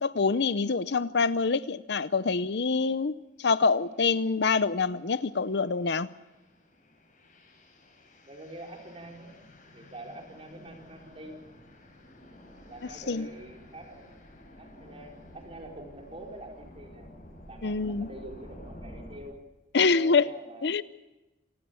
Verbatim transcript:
Top bốn thì ví dụ trong Premier League hiện tại cậu thấy cho cậu tên ba đội nào mạnh nhất thì cậu lựa đội nào? Arsenal. Arsenal là cùng thành phố với lại Chelsea. Ừ.